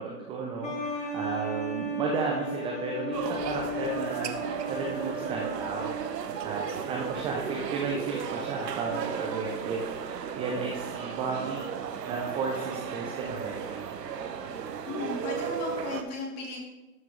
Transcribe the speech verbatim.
Nood ko 'no, um, madami sila pero may isang karakter na talagang nag-stand out at ano pa siya, fictionalized pa siya para sa Wicked. Yan ay si Bobby ng Four Sisters. Mm, puwede mo bang kwento yung peli